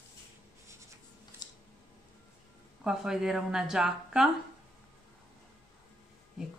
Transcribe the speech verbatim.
Qua fa vedere una giacca e